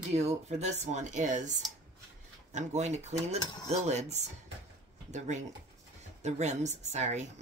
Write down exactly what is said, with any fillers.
do for this one is I'm going to clean the, the lids, the ring, the rims, sorry.